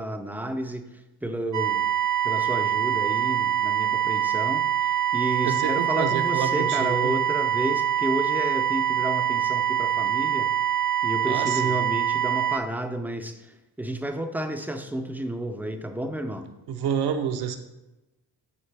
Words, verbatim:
análise, pela, pela sua ajuda aí na minha compreensão. E é espero falar com você, falar cara, outra vez, porque hoje é, eu tenho que dar uma atenção aqui para a família e eu preciso ah, realmente dar uma parada, mas a gente vai voltar nesse assunto de novo aí, tá bom, meu irmão? Vamos.